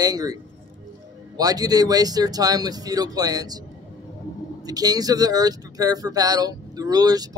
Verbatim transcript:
angry. Why do they waste their time with futile plans? The kings of the earth prepare for battle. The rulers